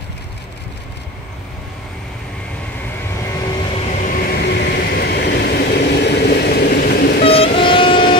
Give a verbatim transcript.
(no speech)